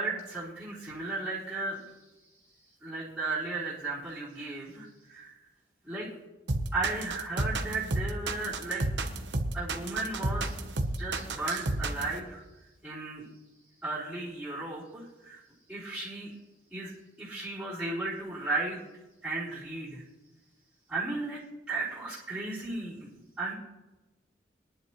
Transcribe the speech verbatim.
But something similar like uh, like the earlier example you gave, like I heard that there were like a woman was just burnt alive in early Europe if she is if she was able to write and read. I mean, like that was crazy. I'm